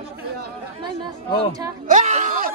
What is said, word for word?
My mouth. Oh.